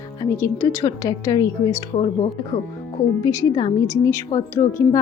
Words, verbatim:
আমি কিন্তু ছোট্ট একটা রিকোয়েস্ট করব, দেখো খুব বেশি দামি জিনিসপত্র কিংবা